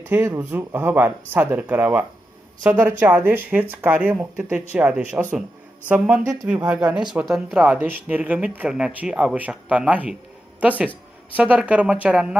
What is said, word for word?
येथे रुजू अहवाल सादर करावा. सदरचे आदेश हेच कार्यमुक्ततेचे आदेश असून संबंधित विभागाने स्वतंत्र आदेश निर्गमित करण्याची आवश्यकता नाही. तसेच सदर कर्मचाऱ्यांना